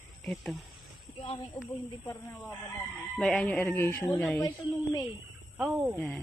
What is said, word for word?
Ito. Yung aking ubo hindi para nawawala na. May anyo irrigation, guys. Wala pa ito nung May. Oh. Yan.